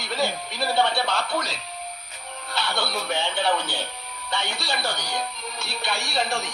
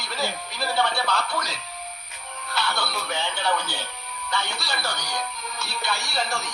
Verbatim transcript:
ഇവനെ പിന്നെ നിന്റെ മറ്റേ ബാപ്പൂനെ അതൊന്നും വേണ്ടടാ കുഞ്ഞെ. ഇത് കണ്ടോ നീ? ഈ കൈ കണ്ടോ നീ?